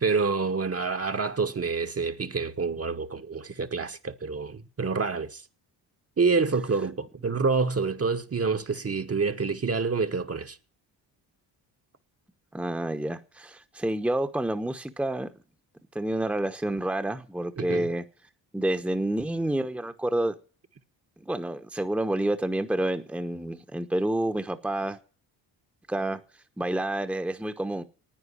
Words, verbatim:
Pero bueno, a, a ratos me, se me pica y me pongo algo como música clásica, pero, pero rara vez. Y el folclore un poco. El rock, sobre todo, es, digamos que si tuviera que elegir algo, me quedo con eso. Ah, ya. Sí, yo con la música tenía una relación rara Ujú, porque desde niño yo recuerdo, bueno, seguro en Bolivia también, pero en, en, en Perú, mis papás acá bailar es muy común.